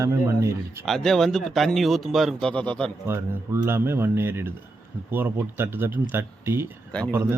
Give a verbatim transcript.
எல்லாமே மண் ஏறிடுச்சு. அதே வந்து இப்போ தண்ணி ஊற்றும் பாருங்க, தோத்தா தோத்தான் பாருங்க, ஃபுல்லாமே மண் ஏறிடுது. பூரை போட்டு தட்டு தட்டுன்னு தட்டி அப்புறம்